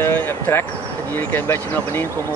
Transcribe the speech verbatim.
Het trek die ik een beetje naar beneden kom